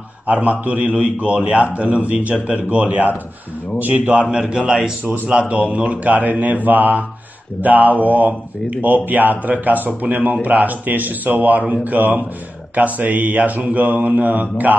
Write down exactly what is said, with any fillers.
armaturii lui Goliat, îl învingem pe Goliat, ci doar mergând la Isus, la Domnul, care ne va da o, o piatră ca să o punem în praștie și să o aruncăm, ca să-i ajungă în cap.